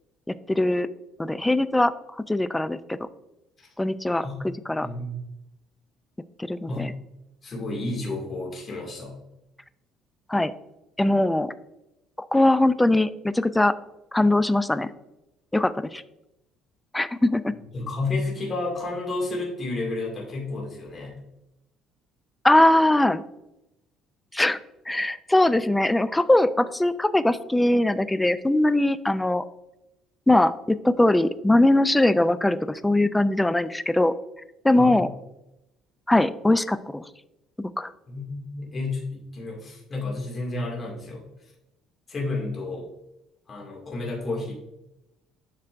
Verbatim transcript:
やってるので、平日ははちじからですけど、土日はくじからあ、やってるのあ、で、すごいいい情報を聞きました。はい。え、もう、ここは本当にめちゃくちゃ感動しましたね。よかったです。カフェ好きが感動するっていうレベルだったら結構ですよね。ああ、そうですね。でもカフェ、私カフェが好きなだけで、そんなに、あの、まあ、言った通り、豆の種類がわかるとかそういう感じではないんですけど、ではい。も、はい、美味しかったです。すごく。うんえーちょっと行ってみよう。なんか私全然あれなんですよ。セブンと、あの、コメダコーヒー